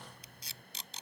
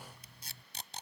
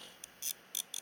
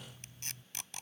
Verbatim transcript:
(no speech)